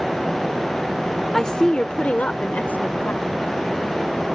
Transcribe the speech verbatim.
I see you're putting up an excellent fight.